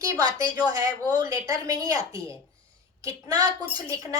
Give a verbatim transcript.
की बातें जो है वो लेटर में ही आती है। कितना कुछ लिखना